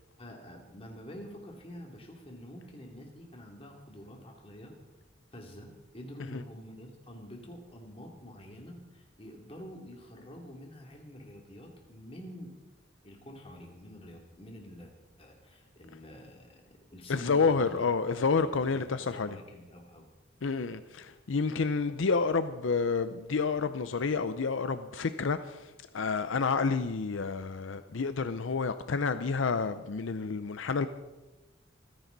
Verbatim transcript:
أ أ لمّا باجي أفكّر فيها باشوف إن ممكن الناس دي كان عندها قدرات عقلية فذة، قدروا إن اهم. هم يستنبطوا أنماط معيّنة يقدروا يخرّجوا منها علم الرياضيات من الكون حواليهم، من الرياض من ال آآ ال السيناريو الظواهر آه، الظواهر الكونية اللي بتحصل حواليهم. كواكب أو، أو. إمم. يمكن دي أقرب دي أقرب نظرية أو دي أقرب فكرة آآ أنا عقلي آه، بيقدر إن هو يقتنع بيها من المنحنى